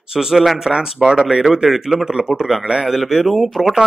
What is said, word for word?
Switzerland France பார்டர்ல இருபத்தி ஏழு கிலோமீட்டர்ல போட்டிருக்காங்களே, அதுல வெறும் புரோட்டான்